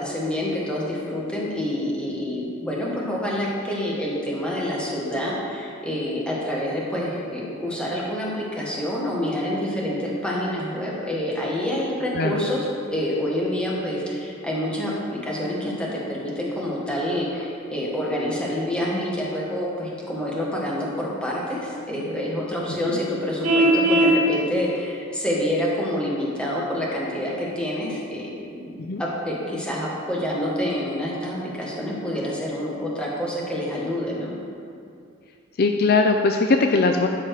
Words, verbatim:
Hacen bien, que todos disfruten y, y- y, bueno, pues ojalá que el, el tema de la ciudad, eh, a través de pues eh, usar alguna aplicación o mirar en diferentes páginas web, eh, ahí hay Claro, recursos, eh, hoy en día pues hay muchas aplicaciones que hasta te permiten como tal eh, organizar el viaje y ya luego pues como irlo pagando por partes, eh, es otra opción si tu presupuesto pues de repente se viera como limitado por la cantidad que tienes. Eh, ujú, ap- eh, quizás apoyándote en una de estas aplicaciones pudiera ser un- otra cosa que les ayude, ¿no? sí, claro. Pues fíjate que las